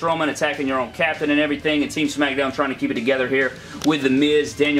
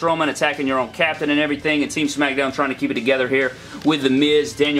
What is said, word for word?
Strowman attacking your own captain and everything, and Team SmackDown trying to keep it together here with The Miz, Daniel